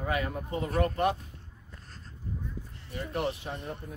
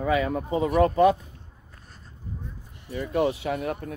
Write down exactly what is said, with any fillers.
All right, I'm gonna pull the rope up. There it goes. Shine it up in the